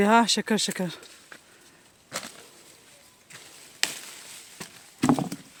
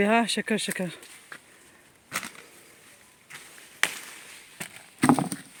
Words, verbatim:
Ya şaka şaka.